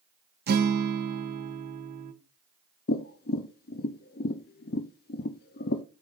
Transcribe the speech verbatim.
(no speech)